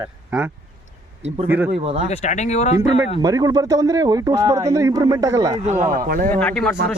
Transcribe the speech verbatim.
Improvement ಮರಿಗಳು ಬರ್ತಾವಂದ್ರೆ white outs ಬರ್ತಂದ್ರೆ improvement ಆಗಲ್ಲ. ನಾಟಿ ಮಾಡ್ಸೋರು